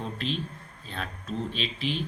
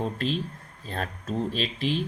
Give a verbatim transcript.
forty, यहाँ to eighty